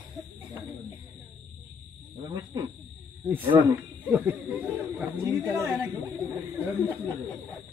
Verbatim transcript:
মিষ্টি এবার মিষ্টি